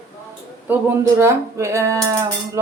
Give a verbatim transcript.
তো বন্ধুরা